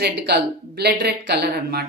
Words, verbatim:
Red కాదు, blood red colour అన్నమాట.